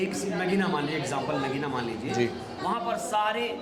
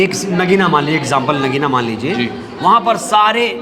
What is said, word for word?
एक नगीना मान लीजिए, एग्जाम्पल नगीना मान लीजिए, वहाँ पर सारे